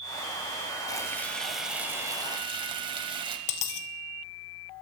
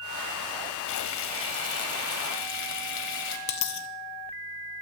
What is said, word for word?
(no speech)